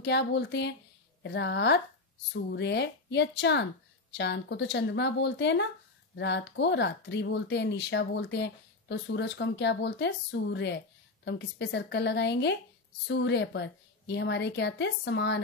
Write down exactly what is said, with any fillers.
क्या बोलते हैं? रात, सूर्य या चांद। चांद को तो चंद्रमा बोलते हैं ना, रात को रात्रि बोलते हैं, निशा बोलते हैं, तो सूरज को हम क्या बोलते हैं? सूर्य। तो हम किस पे सर्कल लगाएंगे? सूर्य पर। ये हमारे क्या थे? समान